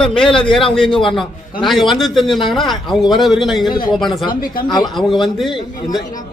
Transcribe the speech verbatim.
மேல் அதிகாரி அவங்க எங்க வரணும். நாங்க வந்து தெரிஞ்சிருந்தாங்கன்னா அவங்க வர வரைக்கும் நாங்க இங்க இருந்து போக மாட்டோம் சார். அவங்க வந்து இந்த